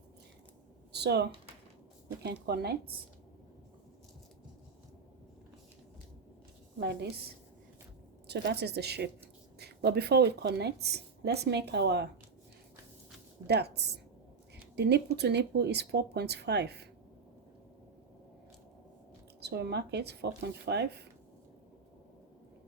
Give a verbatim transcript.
So we can connect like this. So that is the shape. But before we connect, let's make our darts. The nipple to nipple is four point five. So we mark it four point five.